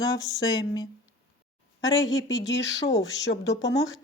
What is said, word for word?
сказав Семмі. Регі підійшов, щоб допомогти